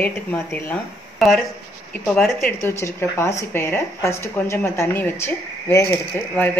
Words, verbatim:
பிளேட்டுக்கு மாற்றிடலாம். வறு இப்போ வறுத்து எடுத்து வச்சுருக்கிற பாசி பயிரை ஃபஸ்ட்டு கொஞ்சமாக தண்ணி வச்சு வேக எடுத்து